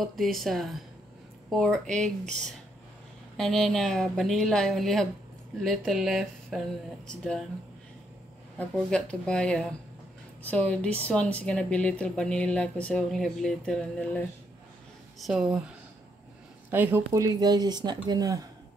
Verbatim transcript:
Put this uh, four eggs and then uh, vanilla. I only have little left and it's done. I forgot to buy uh, so this one is gonna be little vanilla because I only have little and the left. So I hopefully guys it's not gonna